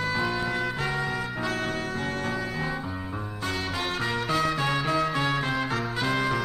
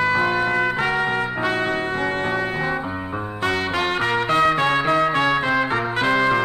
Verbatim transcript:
(no speech)